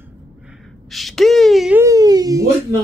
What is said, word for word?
Ski! What?